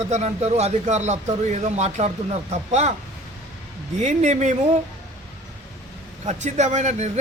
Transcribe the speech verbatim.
అంటారు, అధికారులు వస్తారు, ఏదో మాట్లాడుతున్నారు తప్ప దీన్ని మేము ఖచ్చితమైన నిర్ణయం